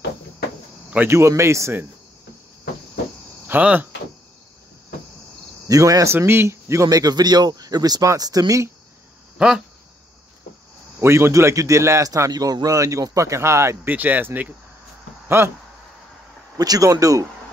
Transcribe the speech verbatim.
Are you a Mason? Huh? You gonna answer me? You gonna make a video in response to me? Huh? Or you gonna do like you did last time? You gonna run? You gonna fucking hide, bitch ass nigga? Huh? What you gonna do?